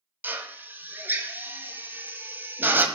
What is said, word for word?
(no speech)